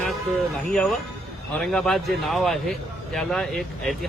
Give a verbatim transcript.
नाही यावं. औरंगाबाद जे नाव आहे त्याला एक ऐतिहासिक